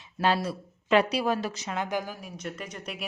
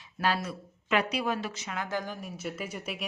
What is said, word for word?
ನಾನು ಪ್ರತಿ ಒಂದು ಕ್ಷಣದಲ್ಲೂ ನಿನ್ನ ಜೊತೆ ಜೊತೆಗೆ